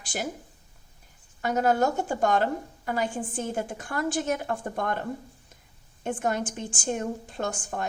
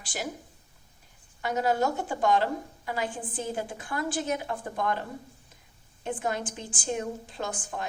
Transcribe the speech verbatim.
action. I'm going to look at the bottom and I can see that the conjugate of the bottom is going to be two plus five.